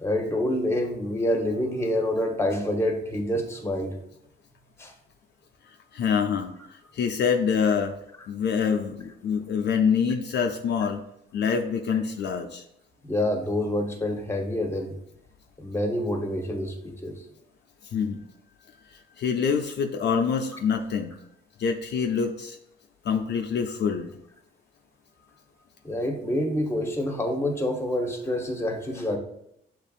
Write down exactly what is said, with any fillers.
I told him we are living here on a tight budget. He just smiled. Uh-huh. He said, uh, "Wh- when needs are small, life becomes large." Yeah, those words felt heavier than many motivational speeches. Hmm. He lives with almost nothing, yet he looks completely full. Yeah, it made me question how much of our stress is actually